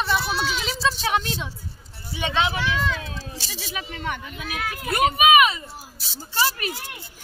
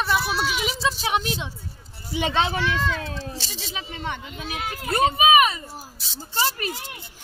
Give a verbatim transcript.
אנחנו מגרילים גם פירמידות. לגגון יש... יש את זה תלת מימד, אז אני אציף לכם. יובל! מכבי!